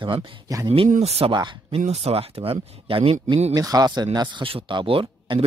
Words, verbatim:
تمام. يعني من الصباح من الصباح تمام، يعني من من خلاص الناس خشوا الطابور